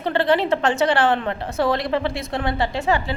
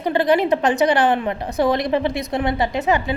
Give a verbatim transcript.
తీసుకుంటారు కానీ ఇంత పలచగా రావన్నమాట. సో ఓలిగ పేపర్ తీసుకొని మనం తట్టేసి అట్లనే